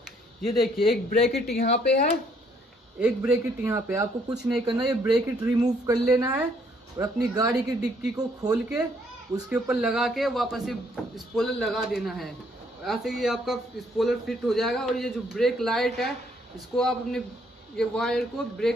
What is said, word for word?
ये देखिए एक ब्रैकेट यहाँ पे है, एक ब्रैकेट यहाँ पे। आपको कुछ नहीं करना, ये ब्रैकेट रिमूव कर लेना है और अपनी गाड़ी की डिक्की को खोल के उसके ऊपर लगा के वापस से स्पॉइलर लगा देना है। ऐसे ये आपका स्पॉइलर फिट हो जाएगा। और ये जो ब्रेक लाइट है इसको आप अपने ये वायर को ब्रेक